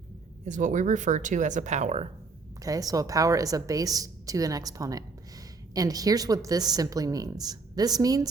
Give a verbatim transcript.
is what we refer to as a power. Okay, so a power is a base to an exponent. And here's what this simply means. This means